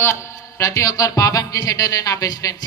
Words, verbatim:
ప్రతి ఒక్కరు పాపం చేసేటోళ్ళే నా బెస్ట్ ఫ్రెండ్స్.